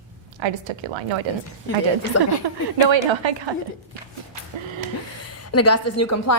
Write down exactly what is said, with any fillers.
I just took your line. No, I didn't. You I did. did. It's okay. No, wait, no, I got it. In Augusta's new compliance